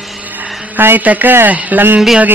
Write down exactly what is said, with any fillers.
ಆಯ್ತಕ್ಕ ಲಂಬಿ ಹೋಗಿ